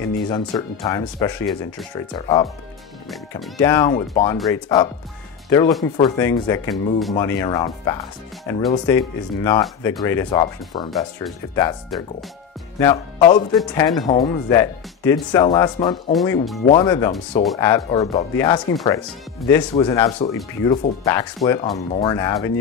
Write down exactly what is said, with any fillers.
in these uncertain times, especially as interest rates are up, maybe coming down with bond rates up. They're looking for things that can move money around fast. And real estate is not the greatest option for investors if that's their goal. Now, of the ten homes that did sell last month, only one of them sold at or above the asking price. This was an absolutely beautiful backsplit on Lorne Avenue.